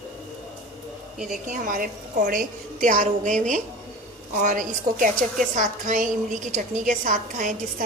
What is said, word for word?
ये देखिए हमारे पकौड़े तैयार हो गए हुए हैं और इसको केचप के साथ खाएं, इमली की चटनी के साथ खाएं, जिस तरह